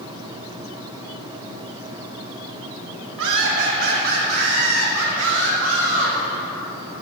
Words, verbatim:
(no speech)